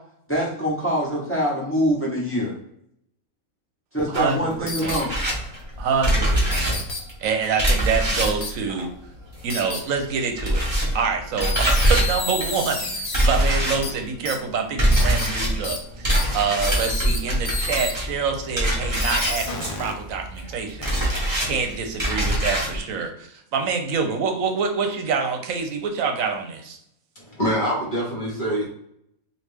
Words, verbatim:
that's going to cause your child to move in a year. Just that one thing alone. one hundred percent. And I think that goes to, you know, let's get into it. All right, so number one, my man Lo said, be careful about picking random dudes up. Uh, let's see, in the chat, Cheryl said, hey, not having proper documentation. Can't disagree with that for sure. My man Gilbert, what what what, what you got on? Casey, what y'all got on this? Man, I would definitely say